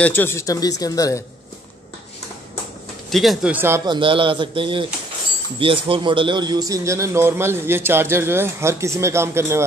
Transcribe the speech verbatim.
HO system भी इसके अंदर है, ठीक है। तो इससे आप अंदाज़ा लगा सकते हैं ये बी एस फोर मॉडल है और यूसी इंजन है नॉर्मल। ये चार्जर जो है हर किसी में काम करने वाला